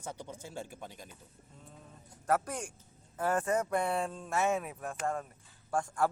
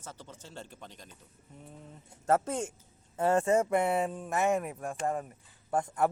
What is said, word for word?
satu persen dari kepanikan itu. Hmm, tapi uh, saya pengen nanya nih, penasaran nih. Pas